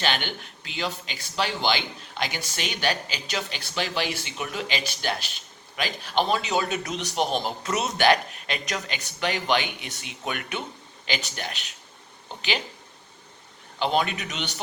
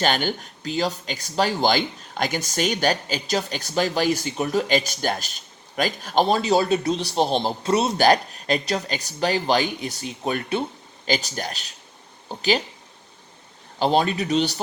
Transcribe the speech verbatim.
channel P of x by y, I can say that h of x by y is equal to h dash. Right? I want you all to do this for homework. Prove that h of x by y is equal to h dash. Okay? I want you to do this for